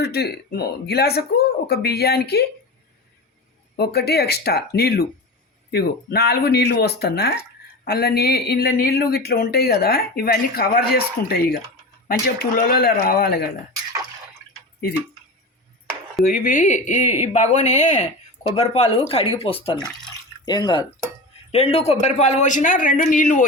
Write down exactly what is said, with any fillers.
గిలాసుకు ఒక బియ్యానికి ఒకటి ఎక్స్ట్రా నీళ్ళు. ఇగో నాలుగు నీళ్ళు పోస్తున్నా. అలా నీ ఇంట్లో నీళ్ళు ఇట్లా ఉంటాయి కదా, ఇవన్నీ కవర్ చేసుకుంటాయి. ఇక మంచిగా పుల్లలో రావాలి కదా. ఇది ఇవి ఈ బగోనే కొబ్బరిపాలు కడిగి పోస్తున్నా. ఏం కాదు, రెండు కొబ్బరిపాలు పోసినా రెండు నీళ్ళు